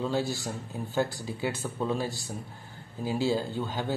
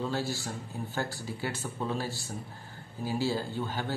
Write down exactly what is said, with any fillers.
Pollination, in fact, decades of pollination in India, you have a